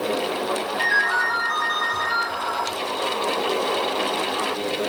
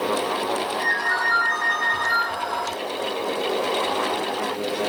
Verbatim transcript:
(no speech)